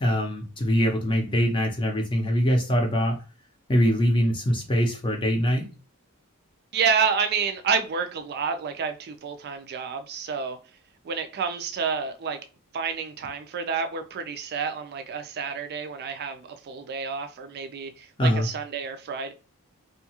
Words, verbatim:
um, to be able to make date nights and everything. Have you guys thought about maybe leaving some space for a date night? Yeah, I mean, I work a lot. Like, I have two full-time jobs, so when it comes to like finding time for that, we're pretty set on like a Saturday when I have a full day off, or maybe like a Uh-huh. Sunday or Friday.